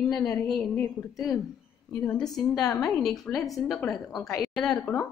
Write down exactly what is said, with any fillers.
எண்ணெய் நிறைய எண்ணெயை கொடுத்து இது வந்து சிந்தாமல் இன்றைக்கி ஃபுல்லாக இது சிந்தக்கூடாது, உன் கையில் தான் இருக்கணும்.